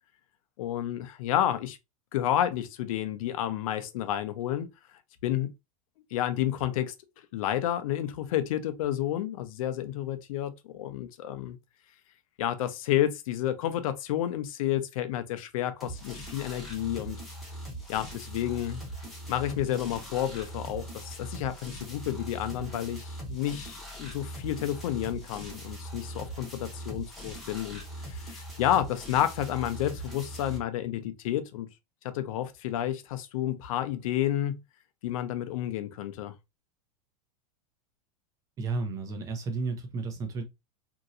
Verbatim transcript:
Und ja, ich gehöre halt nicht zu denen, die am meisten reinholen. Ich bin ja in dem Kontext leider 'ne introvertierte Person, also sehr, sehr introvertiert und, ähm, ja, das Sales diese Konfrontation im Sales fällt mir halt sehr schwer, kostet mich viel Energie und ja, deswegen mache ich mir selber mal Vorwürfe auch, dass dass ich einfach nicht so gut bin wie die anderen, weil ich nicht so viel telefonieren kann und nicht so auf konfrontationsfroh bin und ja, das nagt halt an meinem Selbstbewusstsein, meiner Identität und ich hatte gehofft, vielleicht hast du 'n paar Ideen, wie man damit umgehen könnte. Ja, also in erster Linie tut mir das natür